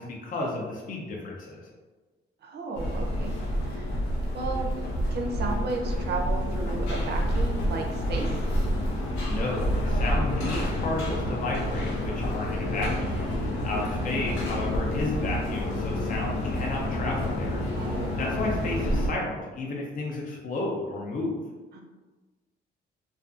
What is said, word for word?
because of the speed differences. Oh, okay. Well, can sound waves travel through a vacuum like space? No, sound needs particles to vibrate, which aren't in a vacuum. Outer space, however, is vacuum, so sound cannot travel there. That's why space is silent, even if things explode or move.